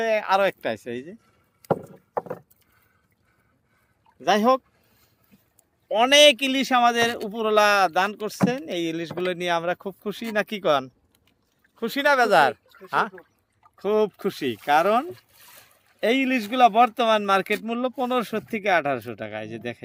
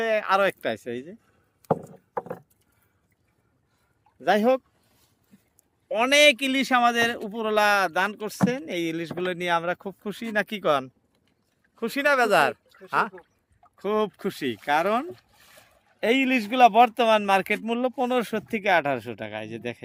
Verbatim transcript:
আরো একটা আছে এই যে। যাই হোক, অনেক ইলিশ আমাদের উপরওয়ালা দান করছেন, এই ইলিশগুলো নিয়ে আমরা খুব খুশি। না কি কন, খুশি না বেজার? হ্যাঁ, খুব খুশি। কারণ এই ইলিশগুলা বর্তমান মার্কেট মূল্য পনেরোশো থেকে আঠারোশো টাকা। এই যে দেখেন।